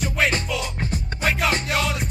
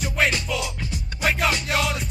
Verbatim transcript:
you waiting for? Wake up, y'all.